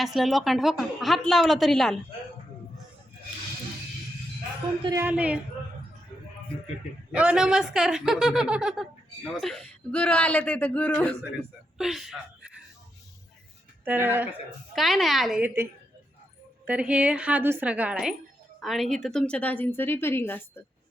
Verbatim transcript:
असलं लोखंड हो का, हात लावला तरी लाल. कोणतरी आले. ओ नमस्कार. गुरु आले ते इथं गुरु. तर काय नाही आले येते. तर हे हा दुसरा गाळा आहे आणि इथं तुमच्या दाजींचं रिपेरिंग असतं.